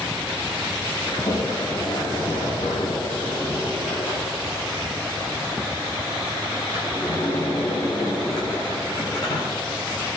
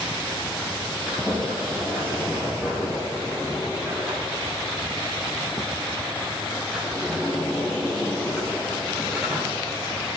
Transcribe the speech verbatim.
(no speech)